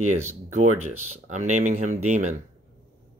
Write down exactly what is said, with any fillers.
He is gorgeous. I'm naming him Demon.